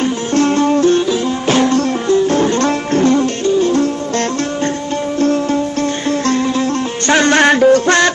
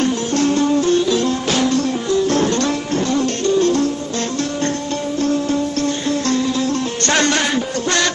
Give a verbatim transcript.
Sama dupa